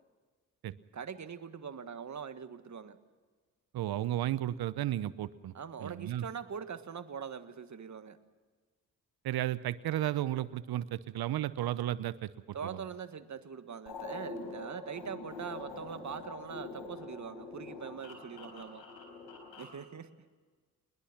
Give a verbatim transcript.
சரி. கடைக்கு என்னைய கூட்டு போ மாட்டாங்க. அவங்களா வாங்கிட்டு வந்து குடுத்துருவாங்க. ஓ! அவங்க வாங்கி குடுக்கிறத நீங்க போட்டுக்கணும். ஆமா. உனக்கு இல்லைங்களா? இஷ்டம்னா போடு, கஷ்டம்னா போடாத அப்டி சொல்லி சொல்லிருவாங்க. சரி அது தைக்கிறதாவது உங்களுக்கு புடிச்ச மாரி தச்சுக்கலாமா? இல்ல தொல தொலன்னு இருந்தா தச்சு தொல போட்டுருவாங்களா? தொலன்னு தான் செ தச்சு குடுப்பாங்க. த அதாவது டைட்டா போட்டா மத்தவங்கலாம் பார்க்குறவங்கலாம் தப்பா சொல்லிருவாங்க. பொறுக்கி பைய மாரி இருக்குன்னு சொல்லிருவாங்களாமா.